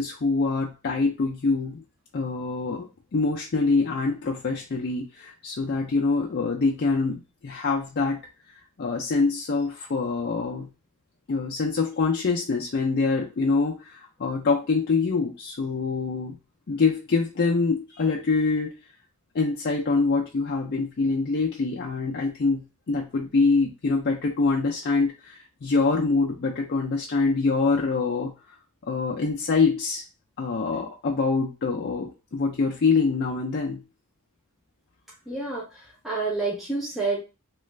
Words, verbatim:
who are tied to you uh, emotionally and professionally, so that you know uh, they can have that uh, sense of uh, you know, sense of consciousness when they are you know uh, talking to you. So give give them a little insight on what you have been feeling lately, and I think that would be you know better to understand your mood, better to understand your uh, uh, insights uh, about uh, what you're feeling now and then. Yeah, uh, like you said,